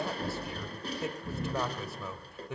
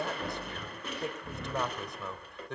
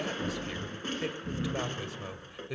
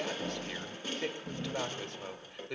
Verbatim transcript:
atmosphere thick with tobacco smoke.